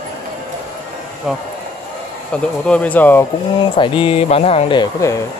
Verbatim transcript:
Vâng. Thần tượng của tôi bây giờ cũng phải đi bán hàng để có thể